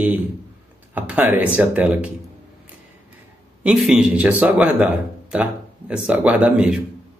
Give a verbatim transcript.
E aparece a tela aqui. Enfim, gente, é só aguardar, tá? É só aguardar mesmo.